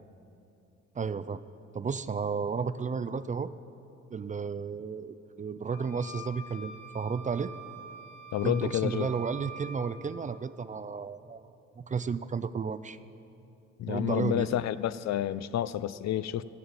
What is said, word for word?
ايوه فاهم. طب بص، انا وانا بكلمك دلوقتي اهو، ال- الراجل المؤسس ده بيكلمني، فهرد عليه. طب بجد رد كده اقسم بالله شوف. لو قال لي كلمه ولا كلمه، انا بجد انا ممكن اسيب المكان ده كله وامشي. يا عم هرد عليه ربنا واجيلك. يسهل، بس آه، مش ناقصة، بس ايه شوف.